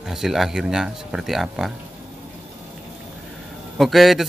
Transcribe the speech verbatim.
hasil akhirnya seperti apa. Oke, itu